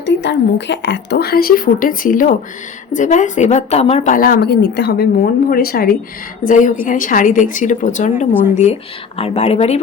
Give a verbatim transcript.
তার মুখে এত হাসি ফুটেছিল যে ব্যাস এবার তো আমার পালা, আমাকে নিতে হবে মন ভরে শাড়ি। যাই হোক, এখানে শাড়ি দেখছিল প্রচণ্ড মন দিয়ে, আর বারে বারে